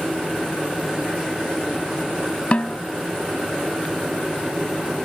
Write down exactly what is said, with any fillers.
(no speech)